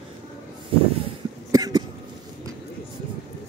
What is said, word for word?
(no speech)